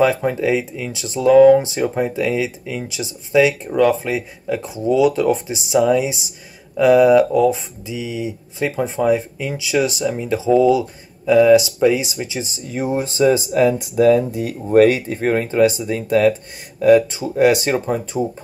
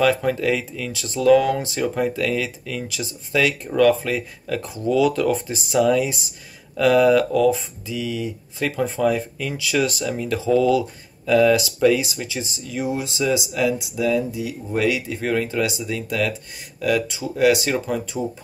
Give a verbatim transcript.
five point eight inches long, zero point eight inches thick, roughly a quarter of the size uh, of the three point five inches. I mean the whole uh, space which it uses, and then the weight, if you're interested in that, uh, to, uh, zero point two